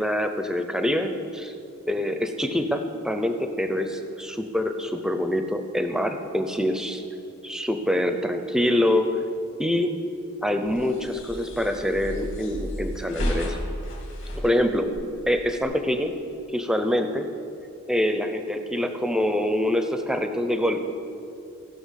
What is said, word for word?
Nada, pues en el Caribe eh, es chiquita realmente, pero es súper, súper bonito. El mar en sí es súper tranquilo y hay muchas cosas para hacer en, en- en San Andrés. Por ejemplo, eh, es tan pequeño que usualmente eh, la gente alquila como uno de estos carritos de golf